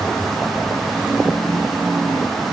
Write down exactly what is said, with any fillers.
(no speech)